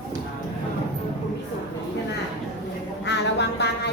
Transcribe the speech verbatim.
คุณพิสูจน์นี้ใช่ไหมอ่าระวังปลา